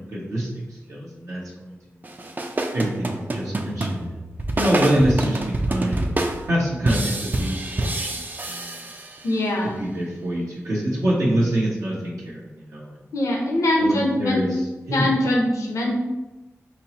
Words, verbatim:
good listening skills, and that's going to everything you just mentioned. You know, willingness to just be kind, have some kind of empathy. Yeah. To be there for you too, because it's one thing listening, it's another thing caring. You know. Yeah, and non-judgment, non-judgment